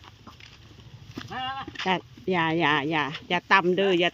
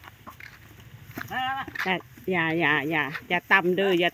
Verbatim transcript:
อย่าอย่าอย่าอย่าอย่าต่ำเด้ออย่า